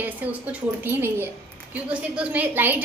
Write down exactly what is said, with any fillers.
ऐसे उसको छोड़ती ही नहीं है, क्योंकि उससे तो उसमें लाइट